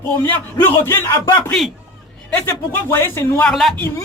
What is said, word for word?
première lui reviennent à bas prix. Et c'est pourquoi vous voyez ces noirs-là, ils